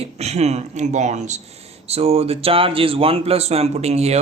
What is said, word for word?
bonds. So the charge is one plus, so I'm putting here